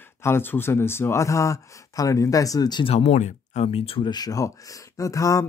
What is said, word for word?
他的出生的时候啊，他他的年代是清朝末年还有民初的时候，那他